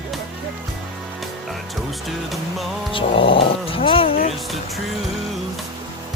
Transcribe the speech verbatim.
좋다.